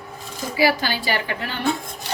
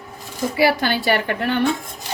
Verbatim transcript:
ਸੁੱਕੇ ਹੱਥਾਂ ਨਾਲ ਚਾਰ ਕੱਢਣਾ ਵਾ।